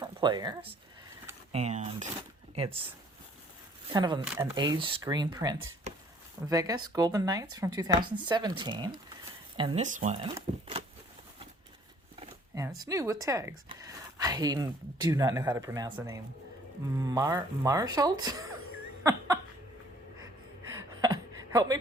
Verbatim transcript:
different players. And it's kind of an, an aged screen print. Vegas Golden Knights from two thousand seventeen. And this one, and it's new with tags. I do not know how to pronounce the name. Mar Marschalt? Help me